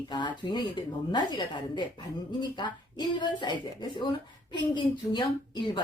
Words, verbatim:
그러니까 중형이 높낮이가 다른데 반이니까 일 번 사이즈야. 그래서 오늘 펭귄 중형 일 번.